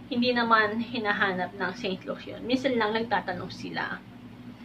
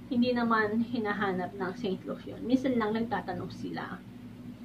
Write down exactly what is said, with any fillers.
hindi naman hinahanap ng Saint Luke yun. Minsan lang nagtatanong sila.